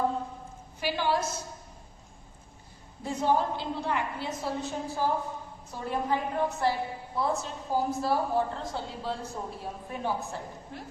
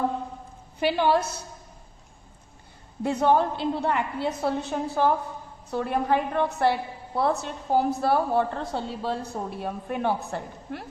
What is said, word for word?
phenols dissolved into the aqueous solutions of sodium hydroxide. First it forms the water soluble sodium phenoxide. Hmm?